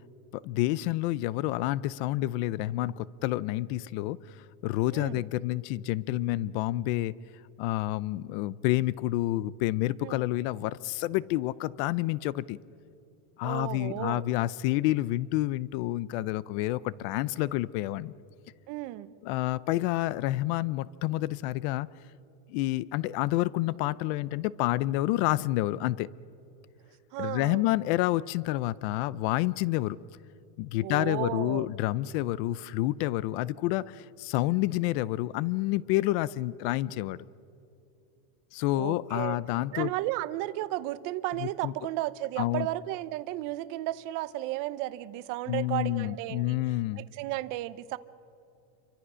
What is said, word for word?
ప దేశంలో ఎవరు అలాంటి సౌండ్ ఇవ్వలేదు 'రెహమాన్' కొత్తలో నైంటీస్‌లో 'రోజా' హ్మ్. దగ్గర నుంచి 'జెంటిల్‌మెన్', 'బాంబే' ఆహ్, హ్మ్, 'ప్రేమికుడు', పె 'మెరుపు హ్మ్. కలలు' ఇలా వరుసబెట్టి ఒకదాన్ని మించి ఒకటి. అవి ఓహో! అవి ఆ సీడీలు వింటూ, వింటూ ఇంకా అదొక వేరే ఒక ట్రాన్స్‌లోకి వెళ్ళిపోయేవాడిని. హ్మ్. ఆహ్, పైగా 'రెహమాన్' మొట్టమొదటిసారిగా ఈ అంటే అంతవరకున్న పాటల్లో ఏంటంటే పాడిందెవరు, రాసిందెవరు అంతే. ఆ! 'రెహమాన్' ఎరా వచ్చిన తర్వాత వాయించిందెవరు? గిటారెవరు? ఓహ్! డ్రమ్స్ ఎవరు? ఫ్లూట్ ఎవరు? అది కూడా సౌండ్ ఇంజినీర్ ఎవరు? అన్ని పేర్లు రాసి రాయించేవాడు. So, okay. ఆహ్, దాంతోటి దానివల్ల అందరికి ఒక గుర్తింపనేది గుర్తింపు తప్పకుండా వచ్చేది. అప్పటి అవును. వరకు ఏంటంటే మ్యూజిక్ ఇండస్ట్రీలో అసలు ఏమేం జరిగిద్ది? సౌండ్ రికార్డింగ్ హ్మ్. అంటే ఏంటి? హ్మ్. మిక్సింగ్ అంటే ఏంటి? సౌ